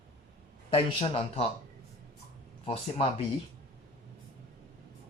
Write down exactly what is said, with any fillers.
tension on top for sigma B.